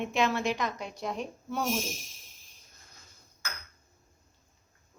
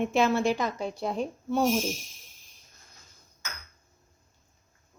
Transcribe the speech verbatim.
त्यामध्ये टाकायची आहे मोहरी.